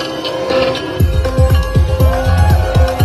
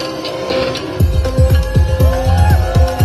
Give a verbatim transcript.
(no speech)